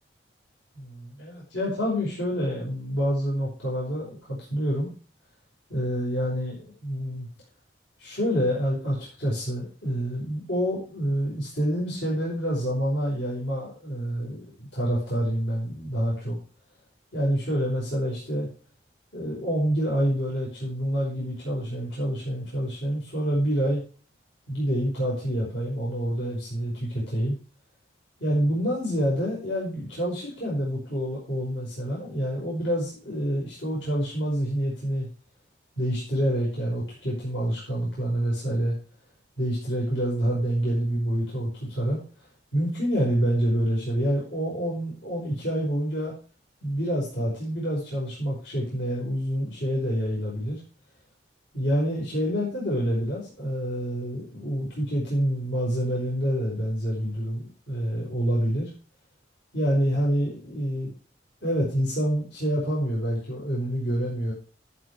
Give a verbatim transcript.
Evet, ya tabii şöyle bazı noktalarda katılıyorum. Ee, yani şöyle a- açıkçası e, o e, istediğimiz şeyleri biraz zamana yayma e, taraftarıyım ben daha çok. Yani şöyle mesela işte e, on bir ay böyle çılgınlar gibi çalışayım, çalışayım, çalışayım. Sonra bir ay gideyim tatil yapayım. Onu orada hepsini tüketeyim. Yani bundan ziyade yani çalışırken de mutlu ol, ol mesela. Yani o biraz e, işte o çalışma zihniyetini değiştirerek yani o tüketim alışkanlıklarını vesaire değiştirerek biraz daha dengeli bir boyuta oturtarak mümkün yani bence böyle şey. Yani o on on iki ay boyunca biraz tatil, biraz çalışmak şeklinde yani uzun şeye de yayılabilir. Yani şeylerde de öyle biraz. Eee, o tüketim malzemelerinde de benzer bir durum eee, olabilir. Yani hani eee, evet insan şey yapamıyor belki o önünü göremiyor.